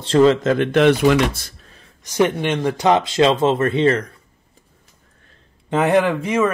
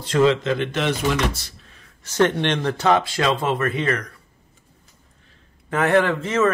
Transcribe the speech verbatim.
to it that it does when it's sitting in the top shelf over here. Now I had a viewer